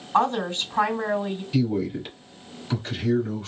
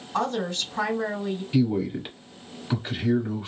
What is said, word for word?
Others primarily... He waited, but could hear no